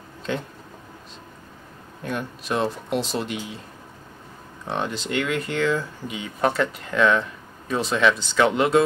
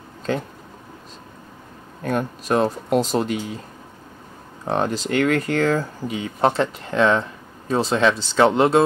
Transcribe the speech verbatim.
Okay, hang on. So also the uh, this area here, the pocket, uh, you also have the Scout logo.